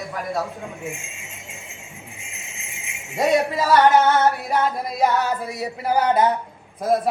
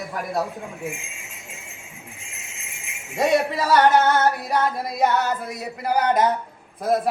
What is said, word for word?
పడేది అవసరం లేదు. చెప్పినవాడా వీరాంజనయ్య, సరే చెప్పినవాడా